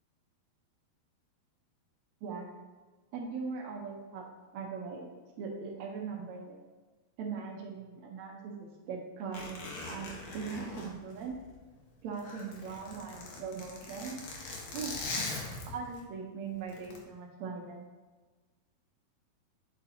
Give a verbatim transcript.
Yeah. And we were always taught right away. That, that I remember like imagining a narcissist kid crying as romantic villain, plotting drama in slow motion. Honestly, it made my day so much lighter.